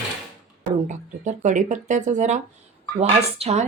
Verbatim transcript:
काढून टाकतो. तर कढीपत्त्याचा जरा वास छान